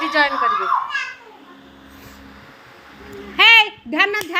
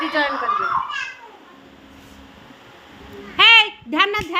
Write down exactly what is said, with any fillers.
Join କରିବେ। ହେ ଧ୍ୟାନ ଧ୍ୟାନ